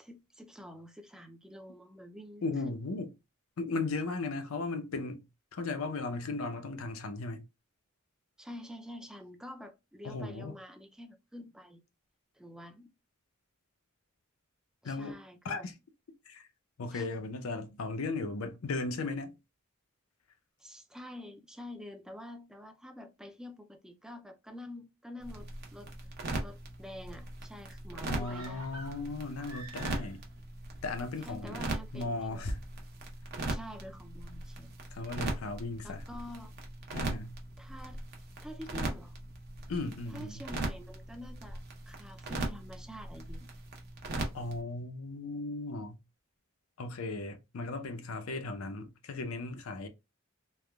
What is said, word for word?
สิบ สิบสอง สิบสาม กิโลมั้งแบบวิ่งโอ้โหมันมันเยอะมากเลยนะเขาว่ามันเป็นเข้าใจว่าเวลามันขึ้นดอยมันต้องเป็นทางชันใช่ไหมใช่ใช่ใช่ชันก็แบบเลี้โอ้โหยวไปเลี้ยวมาอันนี้แค่แบบขึ้นไปถึงวัดแล้ว ใช่ก็แบบ โอเคมันน่าจะเอาเรื่องอยู่เดินใช่ไหมเนี่ยใช่ใช่เดินแต่ว่าแต่ว่าถ้าแบบไปเที่ยวปกติก็แบบก็นั่งก็นั่งรถรถรถแดงอ่ะใช่เหมาอ๋อไปได้นั่งรถได้แต่อันนั้นเป็นขใช่องแต่ว่าอันนั้นเป็มนอใช่เป็นของมอญเฉยคำว่าเดินพาวิ่งสายแล้วก็ถ้าถ้าที่เที่ยวเหรออืมอืมถ้าอืมเชียงใหม่มันก็น่าจะคาเฟ่ธรรมชาติอะไรอยู่อ๋อโอเคมันก็ต้องเป็นคาเฟ่แถวนั้นก็คือเน้นขาย